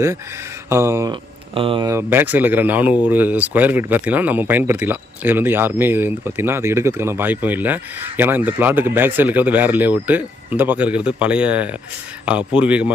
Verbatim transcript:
Back சைடில் இருக்கிற நானூறு ஸ்கொயர் ஃபீட் பார்த்திங்கன்னா நம்ம பயன்படுத்திக்கலாம். இதில் வந்து யாருமே இது வந்து பார்த்திங்கன்னா அது எடுக்கிறதுக்கான வாய்ப்பும் இல்லை. ஏன்னா இந்த பிளாட்டுக்கு பேக் சைடில் இருக்கிறது வேறு லேஅவுட்டு, இந்த பக்கம் இருக்கிறது பழைய பூர்வீகமாக